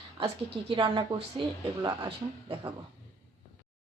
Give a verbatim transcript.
আজকে কি কি রান্না করছি এগুলো আসুন দেখাবো।